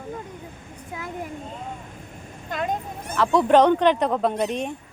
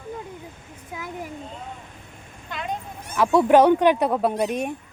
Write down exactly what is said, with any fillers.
Appu brown colour ತಗೋ ಬಂಗಾರಿ.